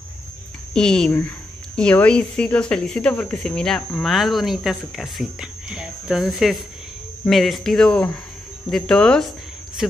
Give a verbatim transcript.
Y, y hoy sí los felicito porque se mira más bonita su casita. Gracias. Entonces me despido de todos.